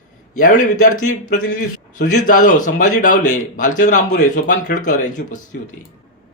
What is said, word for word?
यावेळी विद्यार्थी प्रतिनिधी सुजित जाधव, संभाजी डावले, भालचंद्र आंबुरे, सोपान खेडकर यांची उपस्थिती होती.